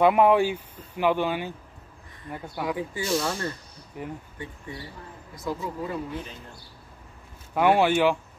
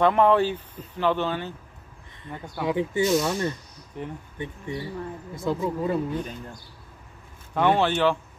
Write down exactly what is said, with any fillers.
Vai mal aí no final do ano, hein? Não é questão. Ah, tem que ter lá, né? Tem que ter, né? Tem que ter. O pessoal procura muito. Então aí, ó.